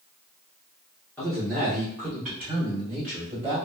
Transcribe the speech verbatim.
Other than that, he couldn't determine the nature of the battle.